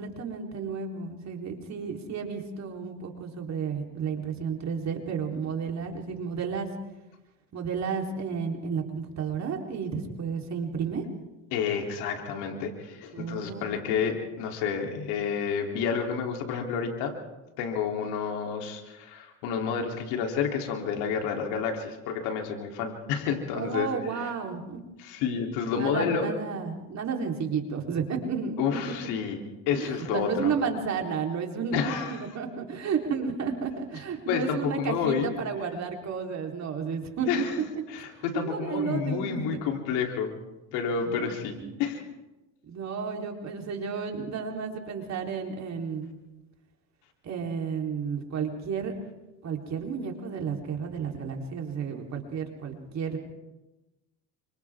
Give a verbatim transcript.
completamente nuevo. Sí, sí he visto un poco sobre la impresión tres D, pero modelar, es decir, modelas, modelas en, en la computadora y después se imprime. Exactamente. Entonces, ponle que, no sé, eh, vi algo que me gusta, por ejemplo, ahorita tengo unos, unos modelos que quiero hacer que son de la Guerra de las Galaxias, porque también soy muy fan. Entonces, Oh, wow. sí, entonces lo Nada, modelo. nada, nada sencillito. O sea, Uf, sí, eso es lo no es una otro. manzana, no es una, no Pues es una tampoco me cajita para voy, guardar cosas, no, o sea, es un, pues un tampoco me voy modelo de muy, muy un... complejo, pero, pero sí. No, yo, o sea, yo nada más de pensar en, en, en cualquier, cualquier muñeco de las guerras de las galaxias, o sea, cualquier, cualquier